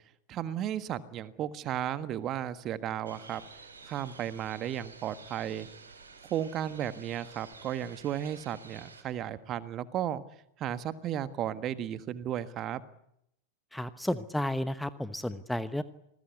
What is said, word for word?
ทำให้สัตว์อย่างพวกช้างหรือว่าเสือดาวอะครับข้ามไปมาได้อย่างปลอดภัยโครงการแบบเนี้ยครับก็ยังช่วยให้สัตว์เนี่ยขยายพันธุ์แล้วก็หาทรัพยากรได้ดีขึ้นด้วยครับ ครับสนใจนะครับผมสนใจเรื่อง